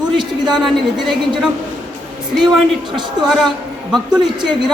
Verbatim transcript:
tourist విధానాన్ని వ్యతిరేకించడం, Srivani trust ద్వారా భక్తులు ఇచ్చే